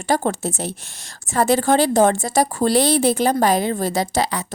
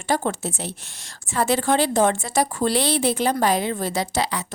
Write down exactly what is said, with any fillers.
করতে যাই। ছাদের ঘরের দরজাটা খুলেই দেখলাম বাইরের ওয়েদারটা এত